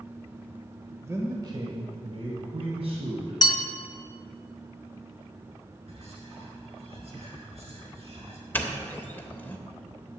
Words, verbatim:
Then the king made Queen Sued.